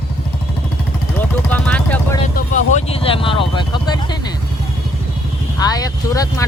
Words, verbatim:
લોટુકા માથે પડે તો હોજી જાય મારો ભાઈ, ખબર છે ને. આ એક સુરતમાં